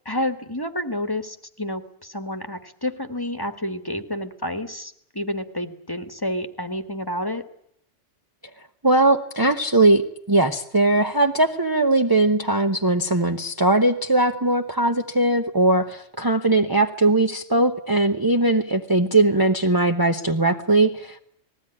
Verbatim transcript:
Have you ever noticed, you know, someone act differently after you gave them advice, even if they didn't say anything about it? Well, actually, yes, there have definitely been times when someone started to act more positive or confident after we spoke, and even if they didn't mention my advice directly,